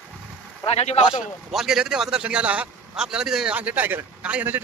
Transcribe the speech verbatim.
प्राण्याला जीव लावा. वास गेले होते देवाचं दर्शन घ्यायला आपल्याला बी आणले टायगर काय येण्याचे